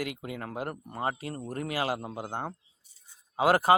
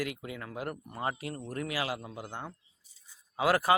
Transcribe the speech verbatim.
தெரியக்கூடிய நம்பர் மாட்டின் உரிமையாளர் நம்பர் தான். அவரை கால்